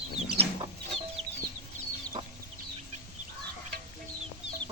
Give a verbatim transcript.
(no speech)